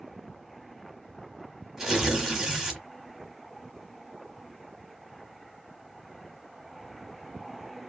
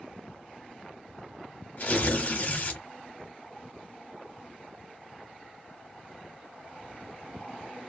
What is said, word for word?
(no speech)